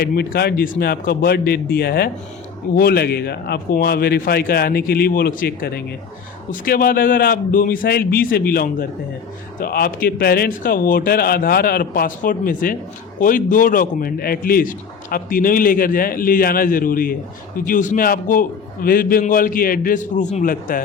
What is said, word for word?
Admit card जिसमें आपका birth date दिया है वो लगेगा, आपको वहाँ वेरीफाई कराने के लिए वो लोग चेक करेंगे। उसके बाद अगर आप डोमिसाइल बी से बिलोंग करते हैं तो आपके पेरेंट्स का वोटर, आधार और पासपोर्ट में से कोई दो डॉक्यूमेंट एटलीस्ट आप तीनों ही लेकर जाएं ले जाना ज़रूरी है, क्योंकि उसमें आपको वेस्ट बंगाल की एड्रेस प्रूफ लगता है।